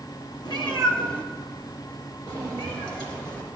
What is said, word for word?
(no speech)